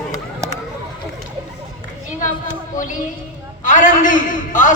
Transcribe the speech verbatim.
जी मैं आपको बोली आनंदी।